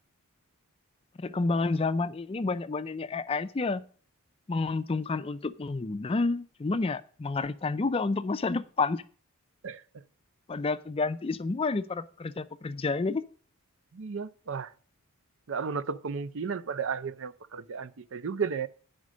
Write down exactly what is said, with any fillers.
Perkembangan zaman ini banyak-banyaknya A I sih ya menguntungkan untuk pengguna, cuman ya mengerikan juga untuk masa depan. Pada keganti semua ini para pekerja-pekerja ini. Iya, wah, nggak menutup kemungkinan pada akhirnya pekerjaan kita juga deh.